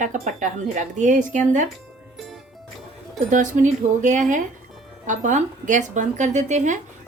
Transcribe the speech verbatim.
आटा का पट्टा हमने रख दिया है इसके अंदर। तो दस मिनट हो गया है। अब हम गैस बंद कर देते हैं